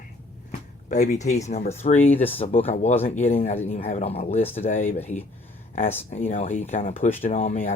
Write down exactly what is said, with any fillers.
Baby Teeth number three. This is a book I wasn't getting. I didn't even have it on my list today, but he asked, you know, he kind of pushed it on me. I